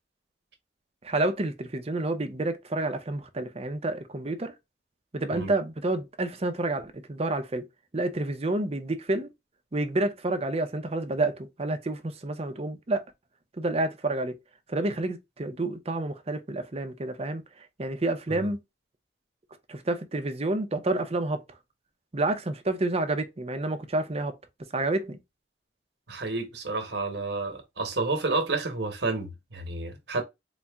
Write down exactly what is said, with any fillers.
حلاوه التلفزيون اللي هو بيجبرك تتفرج على افلام مختلفه. يعني انت الكمبيوتر بتبقى انت مم. بتقعد ألف سنه تتفرج على تدور على الفيلم. لا، التلفزيون بيديك فيلم ويجبرك تتفرج عليه، اصل انت خلاص بدأته، هل هتسيبه في نص مثلا وتقوم؟ لا، تفضل قاعد تتفرج عليه. فده بيخليك تدوق طعم مختلف من الافلام كده، فاهم؟ يعني في مم. افلام شفتها في التلفزيون تعتبر افلام هابطه، بالعكس انا شفتها في التلفزيون عجبتني، مع ان انا ما كنتش عارف ان هي هابطه بس عجبتني. أحييك بصراحة على، أصل هو في الأول وفي الآخر هو فن يعني. حتى